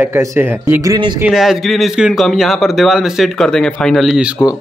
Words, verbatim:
कैसे है। ये ग्रीन स्क्रीन है, ग्रीन स्क्रीन को हम यहाँ पर दीवार में सेट कर देंगे फाइनली इसको।